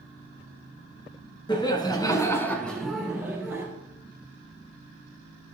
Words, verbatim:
(no speech)